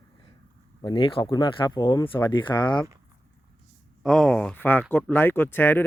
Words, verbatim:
วันนี้ขอบคุณมากครับผมสวัสดีครับอ้อฝากกดไลค์กดแชร์ด้วย